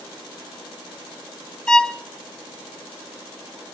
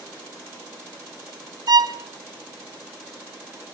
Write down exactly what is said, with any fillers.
(no speech)